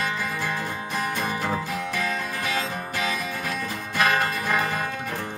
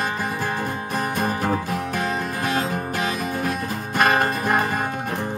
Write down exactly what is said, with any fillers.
(no speech)